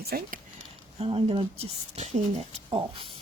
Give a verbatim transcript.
I think. And I'm going to just clean it off.